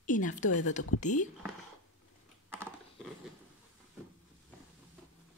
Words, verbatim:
είναι αυτό εδώ το κουτί.